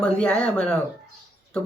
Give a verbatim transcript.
બંધી આવ્યા બરાબર.